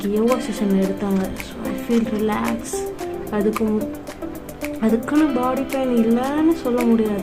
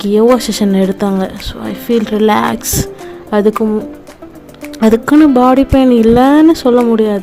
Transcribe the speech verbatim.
Yoga session எடுத்தாங்க. So I feel relax. அதுக்கு அதுக்குன்னு பாடி பெயின் இல்லைன்னு சொல்ல முடியாது.